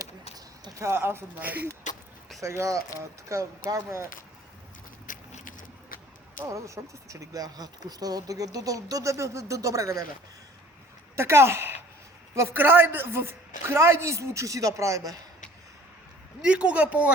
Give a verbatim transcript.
taka ażurna. Сега а, така караме... О, Радо, шо ми се случи ли гледаха току-що добре на мене. Така, в крайни случаи си да правиме. Никога повече